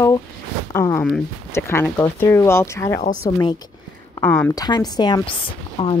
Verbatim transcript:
um, to kind of go through. I'll try to also make um, timestamps on